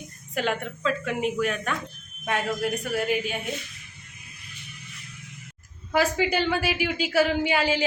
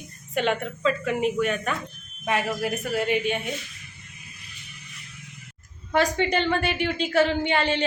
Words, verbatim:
चला तर पटकन निघूया आता. बॅग वगैरे सगळं रेडी आहे. हॉस्पिटलमध्ये ड्युटी करून मी आलेले